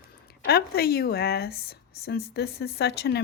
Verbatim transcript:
of the U S, since this is such an